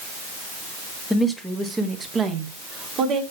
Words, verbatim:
The mystery was soon explained, for there